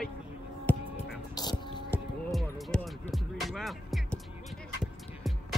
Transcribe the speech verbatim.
Go on, go on, just to read you out.